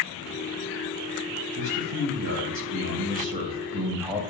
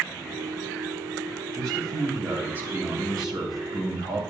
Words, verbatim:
Just a few nuggets being resurfaced, being helped